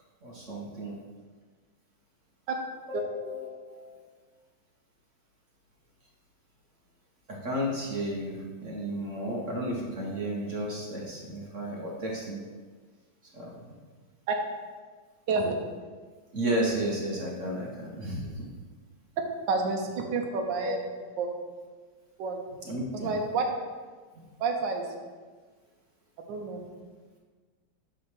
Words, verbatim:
or something. I can't hear you anymore. I don't know if you can hear me. Just like signify or text me. So Yeah, yes, yes, yes, I can. I can. has been skipping from my head for one. Because my wi- Wi-Fi is, I don't know.